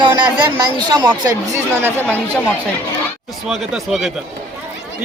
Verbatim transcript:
known as a magnesium oxide. This is known as a magnesium oxide. ಸ್ವಾಗತ ಸ್ವಾಗತ